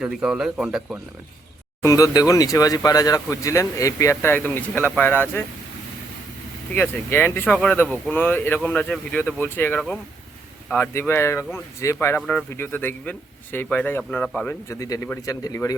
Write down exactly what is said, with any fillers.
যদি কারো লাগে কন্ট্যাক্ট করে নেবেন। সুন্দর দেখুন নিচেবাজি পায়রা যারা খুঁজছিলেন, এই পেয়ারটা একদম নিচে খেলা পায়রা আছে, ঠিক আছে। গ্যারান্টি সহকারে দেবো, কোনো এরকম না যে ভিডিওতে বলছি একরকম আর দেবে একরকম। যে পায়রা আপনারা ভিডিওতে দেখবেন সেই পায়রাই আপনারা পাবেন। যদি ডেলিভারি চান ডেলিভারি